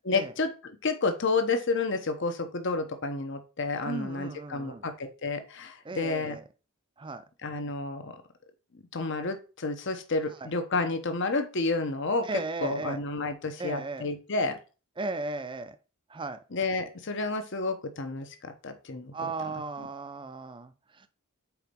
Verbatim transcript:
ね、ちょっと結構遠出するんですよ、高速道路とかに乗って、あの、何うんうんう時間もかんうん。けて。ええええで、ええ。はい。あの、泊まる、つそしてるはい。旅館に泊まるっていうのをええ結構、あの、毎ええええ。ええ年やっていて。ええ。ええええええ。はい。で、それはすごく楽しかったっていうのを覚えてますね。ああ。